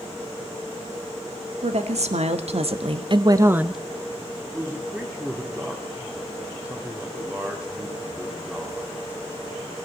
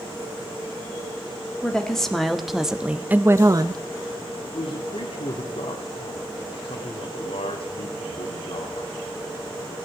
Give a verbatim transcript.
Rebecca smiled pleasantly and went on. There was a picture of a duck, something like a large